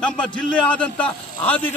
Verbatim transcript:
ನಮ್ಮ ಜಿಲ್ಲೆ ಆದಂತ ಆದಿಗ